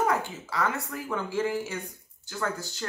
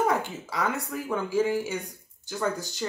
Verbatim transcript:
feel like you, honestly, what I'm getting is just like this cherry